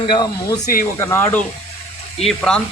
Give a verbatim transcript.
మూసి ఒకనాడు ఈ ప్రాంతం